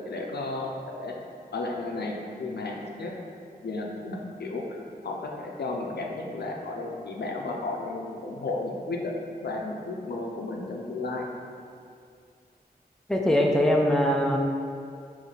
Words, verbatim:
để có thể ở lại nơi này khi mà sếp giờ, kiểu, họ có thể cho mình cảm giác là họ đang chỉ bảo và họ đang ủng hộ những quyết định và những ước mơ của mình trong tương lai. Thế thì anh thấy em, a